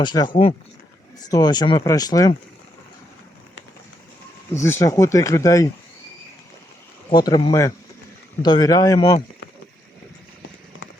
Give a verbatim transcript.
Шляху з того, що ми пройшли, зі шляху тих людей, котрим ми довіряємо,